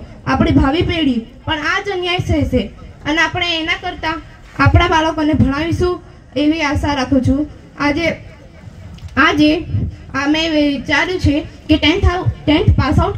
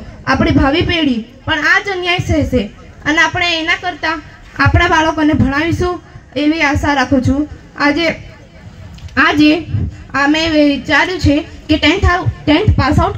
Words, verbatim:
આપણી ભાવિ પેઢી પણ આ જ અન્યાય સહેશે અને આપણે એના કરતાં આપણા બાળકોને ભણાવીશું એવી આશા રાખું છું. આજે આજે આ મેં વિચાર્યું છે કે ટેન્થ ટેન્થ પાસ આઉટ